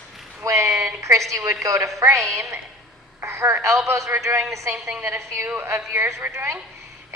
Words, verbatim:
when Christy would go to frame, her elbows were doing the same thing that a few of yours were doing.